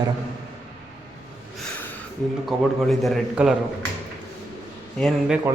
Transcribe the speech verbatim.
ಇಲ್ಲೂ ಕಬೋರ್ಡ್ಗಳಿದೆ red colour ಏನೇನು ಬೇಕು